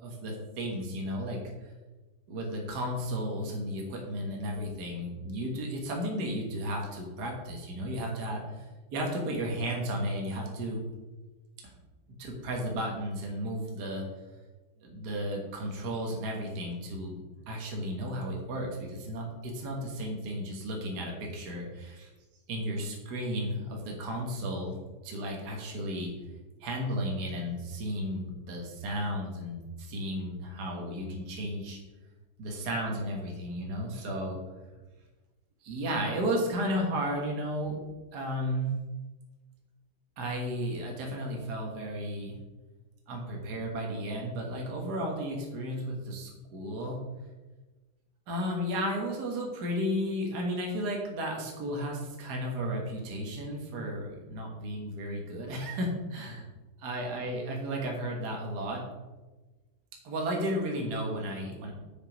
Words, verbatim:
of the things, you know, like with the consoles and the equipment and everything. You do it's something that you do have to practice, you know. You have to have, you have to put your hands on it, and you have to to press the buttons and move the the controls and everything to actually know how it works, because it's not it's not the same thing just looking at a picture in your screen of the console to like actually handling it and seeing the sounds and seeing how you can change the sounds and everything, you know. So yeah, it was kind of hard, you know. um I, I definitely felt very unprepared by the end, but like overall, the experience with the school, um, yeah, it was also pretty. I mean, I feel like that school has kind of a reputation for not being very good. I, I I feel like I've heard that a lot. Well, I didn't really know when I when